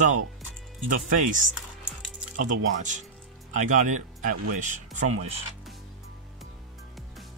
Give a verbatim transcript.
So, the face of the watch, I got it at Wish, from Wish.